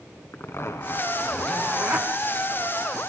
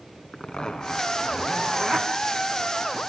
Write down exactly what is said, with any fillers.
(no speech)